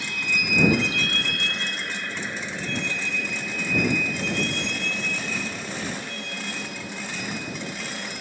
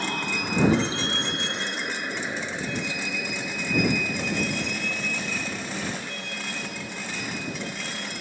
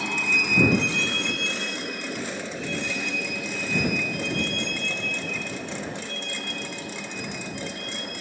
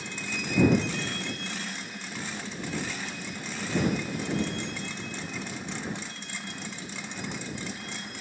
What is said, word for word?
(no speech)